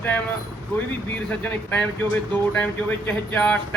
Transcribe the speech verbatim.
time ਕੋਈ ਵੀ ਵੀਰ ਸੱਜਣ ਇੱਕ time 'ਚ ਹੋਵੇ, ਦੋ ਟਾਈਮ 'ਚ ਹੋਵੇ, ਚਾਹੇ ਚਾਰ